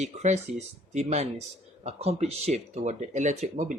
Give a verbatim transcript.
The crisis demands a complete shift toward the electric mobility.